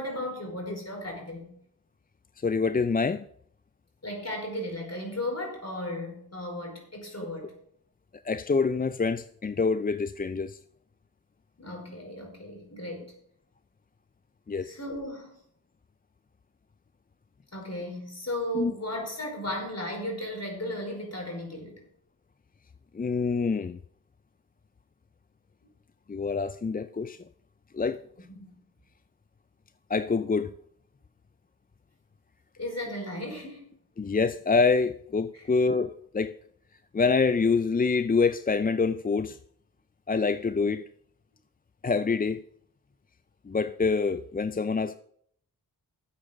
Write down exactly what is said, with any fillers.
What about you? What is your category? Sorry, what is my Like category, like an introvert or uh, what? Extrovert. extrovert with my friends, introvert with the strangers? Okay, okay, great. Yes. So, okay, so what's that one lie you tell regularly without any guilt? Mm, you are asking that question. Like, I cook good. Is that a lie? Yes, I cook. Uh, like, when I usually do experiment on foods, I like to do it every day. But uh, when someone asks,